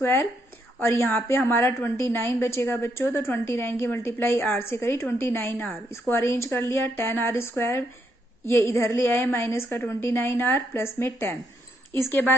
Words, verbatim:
Square, और यहाँ पे हमारा ट्वेंटी नाइन बचेगा बच्चों, तो ट्वेंटी नाइन की मल्टीप्लाई आर से करी, ट्वेंटी नाइन आर, इसको अरेंज कर लिया, टेन आर स्क्वायर ये इधर ले आए माइनस का ट्वेंटी नाइन आर प्लस में टेन। इसके बाद